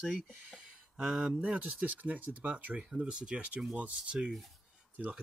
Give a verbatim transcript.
see. Um, now just disconnected the battery. Another suggestion was to do like a